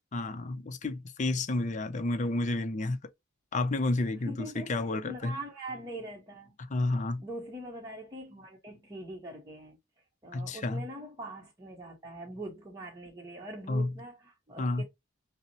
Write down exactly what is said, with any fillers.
हाँ, उसकी फेस से मुझे याद है, मेरे मुझे भी नहीं याद। आपने कौन सी देखी थी दूसरी, क्या बोल रहे थे? नाम याद नहीं रहता। हाँ हाँ। दूसरी मैं बता रही थी, एक हॉन्टेड थ्री डी करके है। तो अच्छा। उसमें ना वो पास्ट में जाता है भूत को मारने के लिए, और ओ। भूत ना उसके हाँ।